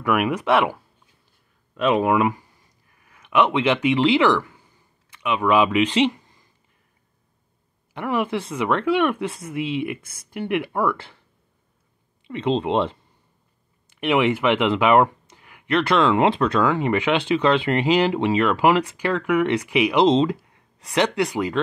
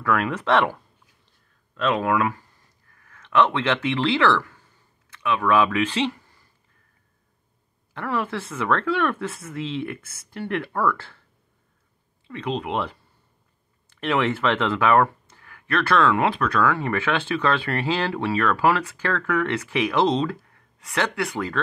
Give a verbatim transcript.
during this battle. That'll learn them. Oh, we got the leader of Rob Lucy. I don't know if this is a regular or if this is the extended art. It'd be cool if it was. Anyway, he's five thousand power. Your turn. Once per turn, you may trash two cards from your hand. When your opponent's character is K O'd, set this leader